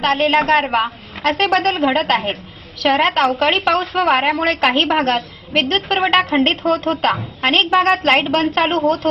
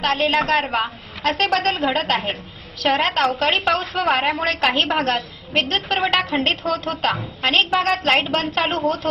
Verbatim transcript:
आलेला गारवा असे बदल घडत आहेत। शहरात अवकाळी पाऊस व वाऱ्यामुळे काही भागात विद्युत पुरवठा खंडित होत होता, अनेक भागात लाईट बंद चालू होत